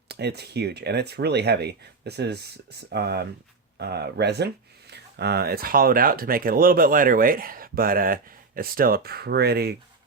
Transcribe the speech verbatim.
It's huge, and it's really heavy. This is um, uh, resin. Uh, it's hollowed out to make it a little bit lighter weight, but uh, it's still a pretty